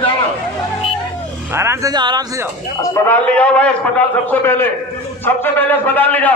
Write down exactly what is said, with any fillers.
आराम से जाओ, आराम से जाओ। अस्पताल ले जाओ भाई, अस्पताल सबसे पहले, सबसे पहले अस्पताल ले जाओ।